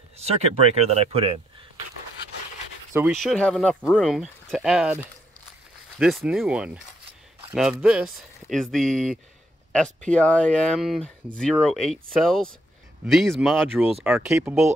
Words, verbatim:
circuit breaker that I put in. So we should have enough room to add this new one. Now this is the S P I M zero eight cells. These modules are capable